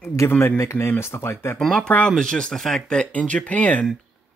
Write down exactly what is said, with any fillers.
give him a nickname and stuff like that. But my problem is just the fact that in Japan,